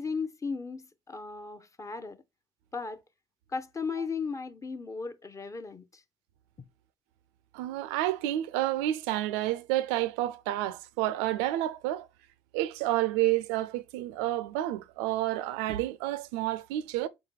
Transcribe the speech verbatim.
Customizing seems uh, fairer, but customizing might be more relevant. Uh, I think uh, we standardize the type of task for a developer. It's always uh, fixing a bug or adding a small feature.